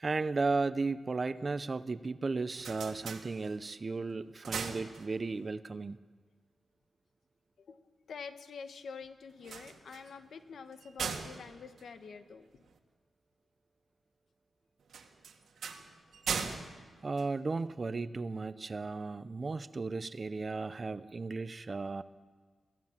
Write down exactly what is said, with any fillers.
And uh, the politeness of the people is uh, something else. You'll find it very welcoming. That's reassuring to hear. I'm a bit nervous about the language barrier though. Uh, don't worry too much. Uh, most tourist area have English uh,